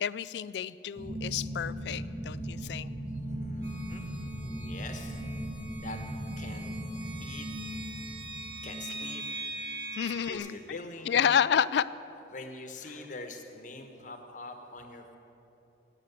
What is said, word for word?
Everything they do is perfect, don't you think? Mhm. Yes, that can eat, can sleep, chase the billing. Yeah. When you see their s- name pop up on your